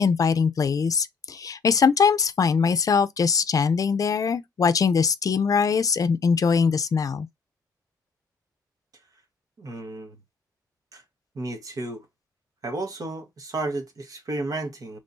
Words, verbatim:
inviting place. I sometimes find myself just standing there, watching the steam rise and enjoying the smell. Mm, Me too. I've also started experimenting